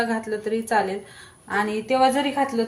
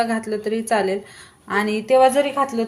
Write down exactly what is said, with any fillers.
घातलं तरी चालेल आणि तेव्हा जरी घातलं